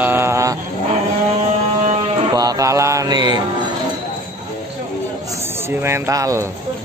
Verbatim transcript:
uh, bakalan nih si mental.